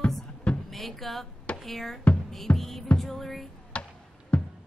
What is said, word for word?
makeup, hair, maybe even jewelry.